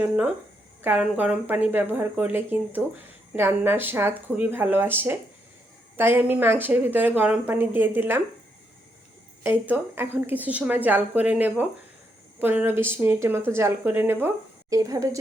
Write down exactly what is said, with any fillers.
জন্য, কারণ গরম পানি ব্যবহার করলে কিন্তু রান্নার স্বাদ খুবই ভালো আসে। তাই আমি মাংসের ভিতরে গরম পানি দিয়ে দিলাম। এই তো এখন কিছু সময় জাল করে নেব, পনেরো বিশ মিনিটের মতো জাল করে নেব। এইভাবে